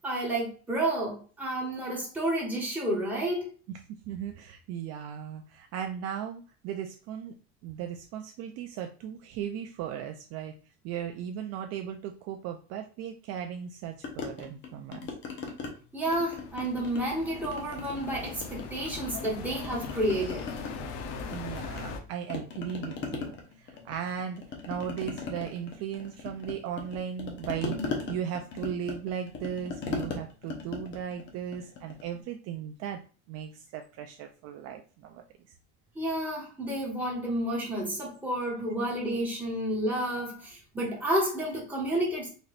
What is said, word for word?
I like, bro, I'm not a storage issue, right? Yeah, and now the respon the responsibilities are too heavy for us, right? We are even not able to cope up, but we are carrying such burden from us. Yeah, and the men get overwhelmed by expectations that they have created. Yeah, I agree with you. And nowadays, the influence from the online by you have to live like this, you have to do like this, and everything that makes the pressure for life nowadays. Yeah, they want emotional support, validation, love, but ask them to communicate